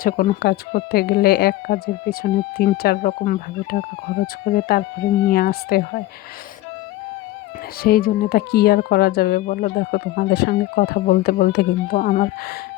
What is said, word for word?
কোনো কাজ করতে গেলে এক কাজের পিছনে তিন চার রকমভাবে টাকা খরচ করে তারপরে নিয়ে আসতে হয়। সেই জন্য তা কী আর করা যাবে বলো। দেখো তোমাদের সঙ্গে কথা বলতে বলতে কিন্তু আমার